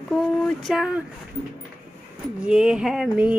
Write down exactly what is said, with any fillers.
कूचा ये है मेरा